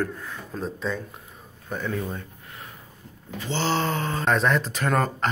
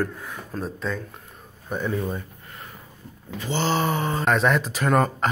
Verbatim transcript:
on the thing. But anyway, whoa, guys, I had to turn on.